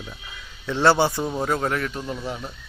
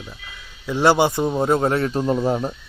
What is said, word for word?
എല്ലാ മാസവും ഓരോ വില കിട്ടും എന്നുള്ളതാണ്